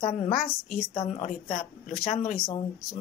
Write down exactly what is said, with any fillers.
están más y están ahorita luchando y son, son